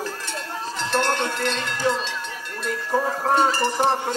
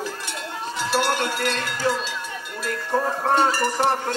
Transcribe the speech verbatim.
sans noter les contraintes au centre